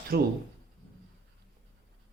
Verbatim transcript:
through